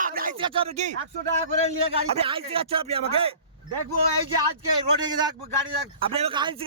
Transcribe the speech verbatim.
আপনি আইসি কাছে হবে কি একশো টাকা করে নিয়ে গাড়ি আপনি আইসি কাছে আপনি আমাকে দেখবো এই যে আজকে রোডে গাড়ি আপনি আমাকে আইসি